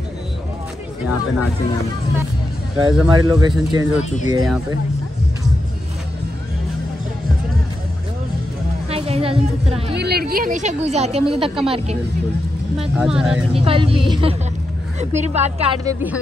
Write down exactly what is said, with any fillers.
यहाँ पे नाचेंगे हम। गाइस हमारी लोकेशन चेंज हो चुकी है यहाँ पे। हाय गाइस, आज हम सत्रह हैं। ये लड़की हमेशा घुस जाती है मुझे धक्का मार के। मैं तो मारा भी नहीं, कल भी मेरी बात काट देती है।